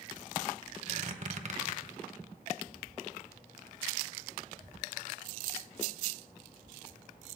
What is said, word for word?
(no speech)